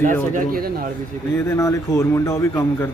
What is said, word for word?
ਇਹਦੇ ਨਾਲ ਵੀ ਸੀ, ਇਹਦੇ ਨਾਲ ਇੱਕ ਹੋਰ ਮੁੰਡਾ ਉਹ ਵੀ ਕੰਮ ਕਰਦਾ